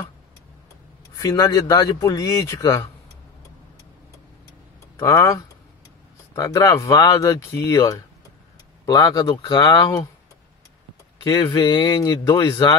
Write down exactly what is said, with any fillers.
finalidade política, tá? Tá gravado aqui, ó, placa do carro Q V N dois A